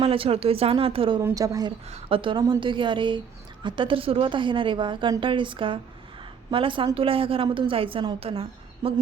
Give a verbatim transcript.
मला छळतोय, जा ना अथर्व रूमच्या बाहेर. अथर्व म्हणतोय की अरे आता तर सुरुवात आहे ना रेवा, कंटाळलीस का? मला सांग, तुला ह्या घरामधून जायचं नव्हतं ना? मग